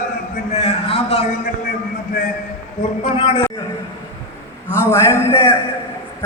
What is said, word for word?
പിന്നെ ആ ഭാഗങ്ങളിൽ മറ്റേ കുർബനാട് ആ വയലിൻ്റെ